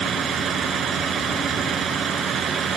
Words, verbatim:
(no speech)